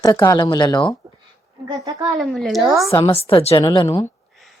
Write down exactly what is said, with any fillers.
గత కాలములలో గత కాలములలో సమస్త జనులను